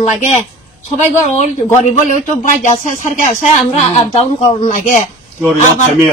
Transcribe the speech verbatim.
লাগে সবাই ঘর ঘরে বলে তো বাইরে আছে সরকার আছে আমরা আপ ডাউন করুন লাগে